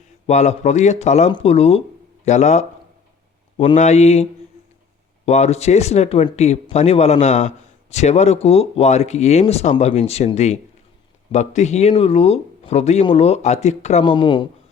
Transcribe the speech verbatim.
వాళ్ళ హృదయ తలంపులు ఎలా ఉన్నాయి? వారు చేసినటువంటి పని వలన చివరకు వారికి ఏమి సంభవించింది? భక్తిహీనులు హృదయములో అతిక్రమము